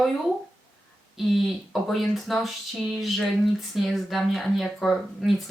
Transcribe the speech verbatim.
i obojętności, że nic nie jest dla mnie ani jako nic